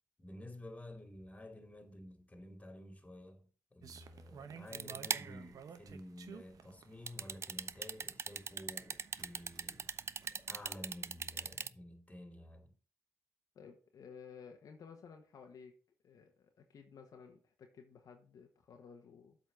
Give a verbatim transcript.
بالنسبة بقى للعائد المادي اللي اتكلمت عليه من شوية، Is running العائد a log under المادي umbrella في take two? التصميم ولا في الإنتاج شايفه بي- أعلى من ال- من التاني يعني؟ طيب آه، انت مثلا حواليك آه، اكيد مثلا احتكيت بحد اتخرج